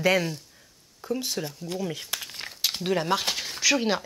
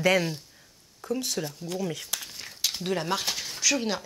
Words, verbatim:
Den, comme cela, gourmet, de la marque Purina.